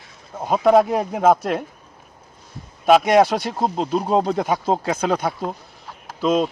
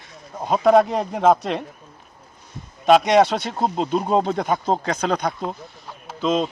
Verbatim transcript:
হত্যার আগে একদিন রাত্রে তাকে আসলে খুব দুর্গম মধ্যে থাকতো, ক্যাসেলে থাকতো। তো